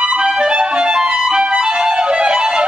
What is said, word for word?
(no speech)